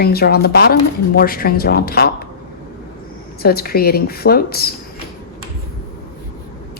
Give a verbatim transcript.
strings are on the bottom and more strings are on top. So it's creating floats.